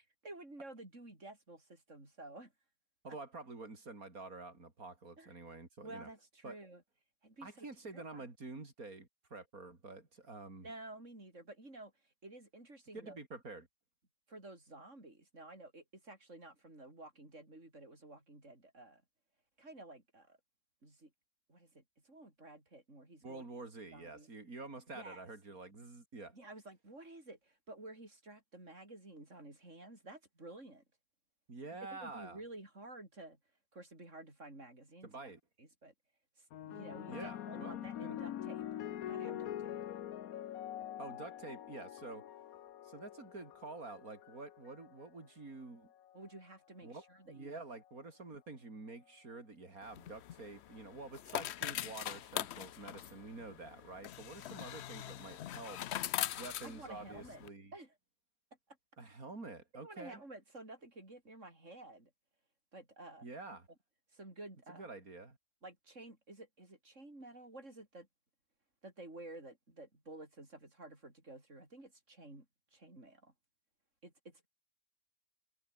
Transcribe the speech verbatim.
They wouldn't know the Dewey Decimal System, so. Although I probably wouldn't send my daughter out in apocalypse anyway. And so, well, you know, that's true. I can't say that I'm a doomsday prepper, but um, no, me neither. But you know, it is interesting. Good to be prepared for those zombies. Now I know it, it's actually not from the Walking Dead movie, but it was a Walking Dead, uh, kind of like uh, Z. What is it? It's the one with Brad Pitt and where he's World War Z. Yes, you you almost had yes. it. I heard you like, zzz, yeah, yeah. I was like, what is it? But where he strapped the magazines on his hands, that's brilliant. Yeah, it would be really hard to. Of course, it'd be hard to find magazines to buy it, but. You know, you yeah. don't want that in duct tape. You gotta have duct tape. Oh, duct tape. Yeah. So, so that's a good call out. Like, what, what, what would you? What would you have to make what, sure that? You yeah. Like, what are some of the things you make sure that you have? Duct tape. You know, well, besides food, water, essentials, medicine, we know that, right? But what are some other things that might help? Weapons, obviously. A helmet. I okay. want a helmet so nothing could get near my head. But uh, yeah, some good. It's a uh, good idea. Like chain, is it is it chain metal? What is it that that they wear that that bullets and stuff? It's harder for it to go through. I think it's chain chain mail. It's it's